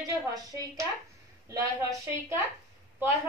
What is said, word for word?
হর্ষইকার, লয় হর্ষইকার, পয়